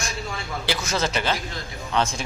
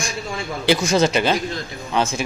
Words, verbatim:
একুশ হাজার টাকা। আচ্ছা